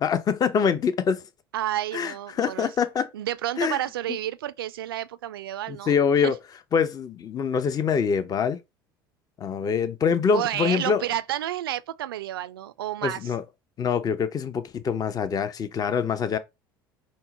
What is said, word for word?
Ah, mentiras. Ay, no, bueno, s de pronto para sobrevivir, porque esa es la época medieval, Sí, ¿no? obvio. Pues, no sé si medieval. A ver, por ejemplo por Pues, los ejemplo piratas no es en la época medieval, ¿no? ¿O Pues más? no no, yo creo que es un poquito más allá. Sí, claro, es más allá.